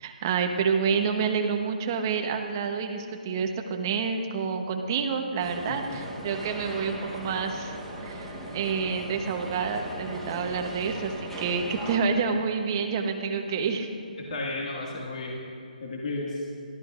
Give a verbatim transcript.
Ay, pero bueno, me alegró mucho haber hablado y discutido esto con él, con, contigo, la verdad. Creo que me voy un poco más eh, desahogada. Necesitaba hablar de eso, así que que te vaya muy bien, ya me tengo que ir. Está bien, no va a ser muy bien. Que te cuides.